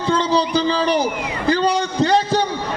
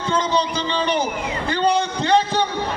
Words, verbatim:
చూడబోతున్నాడు. ఇవాళ దేశం